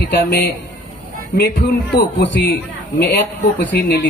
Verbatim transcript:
Kita me me pun pu pusi me et pu pusi nili